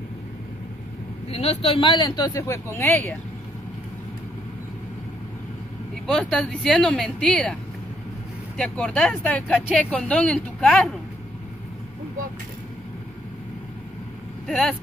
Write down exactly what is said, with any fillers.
Si no estoy mal, entonces fue con ella. Y vos estás diciendo mentira. ¿Te acordás? Está el caché de condón en tu carro. Un boxer. ¿Te das